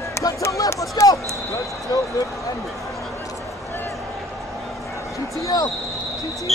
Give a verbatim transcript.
Cut to the left, let's go! Cut, tilt, lift, and lift. G T L. G T L.